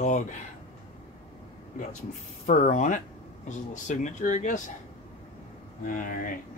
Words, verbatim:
Dog got some fur on it. This is a little signature, I guess. Alright.